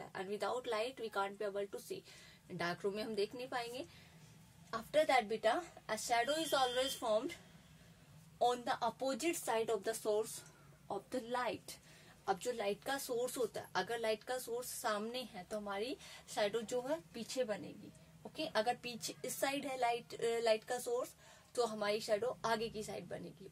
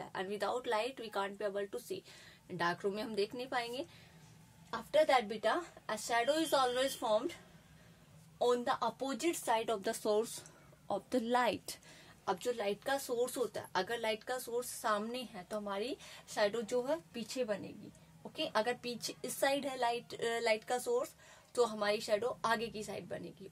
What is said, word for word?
and without light we can't be able to see. Dark room में हम देख नहीं पाएंगे. After that beta, a shadow is always formed on the opposite side of the source of the light. अब जो light का source होता है, अगर लाइट का सोर्स सामने है तो हमारी शैडो जो है पीछे बनेगी. Okay okay? अगर पीछे इस साइड है लाइट लाइट का सोर्स तो हमारी शैडो आगे की साइड बनेगी.